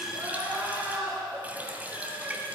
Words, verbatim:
(no speech)